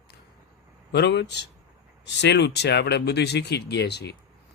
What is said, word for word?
બરોબર છે, સહેલું જ છે, આપણે બધું શીખી જ ગયા છીએ.